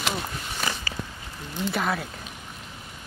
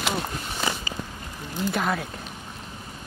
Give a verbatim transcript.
Focus. We got it.